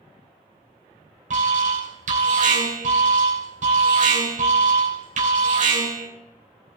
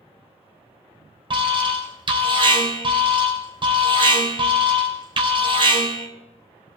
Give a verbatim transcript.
(no speech)